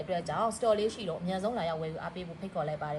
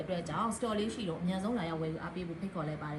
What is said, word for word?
အတွက်ကြောင့် store လေးရှိလို့အများဆုံးလာရောက်ဝယ်ယူအားပေးဖို့ဖိတ်ခေါ်လိုက်ပါတယ်